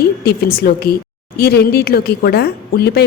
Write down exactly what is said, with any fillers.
టిఫిన్స్లోకి ఈ రెండిట్లోకి కూడా ఉల్లిపాయ